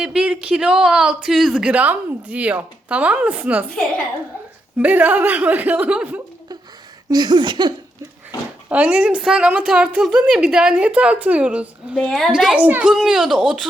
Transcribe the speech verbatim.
bir kilo altı yüz gram diyor. Tamam mısınız? Beraber. Beraber bakalım. Rüzgar. Anneciğim sen ama tartıldın ya, bir daha niye tartıyoruz? Beraber. Bir de okunmuyordu. otuz